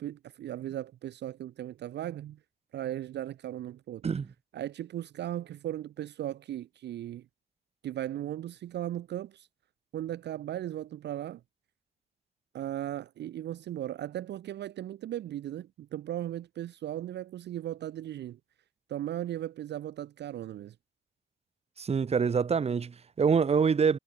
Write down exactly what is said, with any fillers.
pe- avisar pro pessoal que não tem muita vaga, pra eles darem carona um pro outro. Aí, tipo, os carros que foram do pessoal que, que, que vai no ônibus, fica lá no campus. Quando acabar, eles voltam pra lá, ah, e, e vão-se embora. Até porque vai ter muita bebida, né? Então, provavelmente o pessoal nem vai conseguir voltar dirigindo. Então, a maioria vai precisar voltar de carona mesmo. Sim, cara, exatamente. É uma, é uma ideia